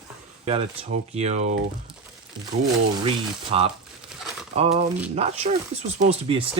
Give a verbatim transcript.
Got a Tokyo Ghoul Repop. Um, not sure if this was supposed to be a stick.